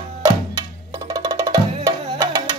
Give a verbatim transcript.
(no speech)